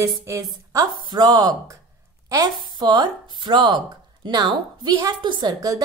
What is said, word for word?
This is a frog. F for frog. Now we have to circle the